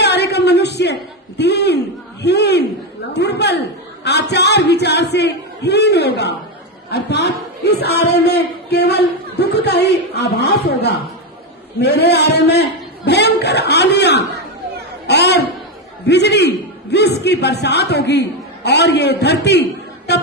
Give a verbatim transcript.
सारे का मनुष्य दीन, हीन, दुर्बल, आचार विचार से हीन होगा, अर्थात इस आर्य में केवल दुख का ही आभास होगा। मेरे आर्य में भयंकर आंधियां और बिजली विष की बरसात होगी और ये धरती